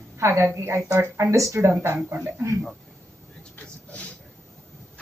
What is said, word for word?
ಹಾಗಾಗಿ I thought understood ಅಂತ ಅನ್ಕೊಂಡೆ.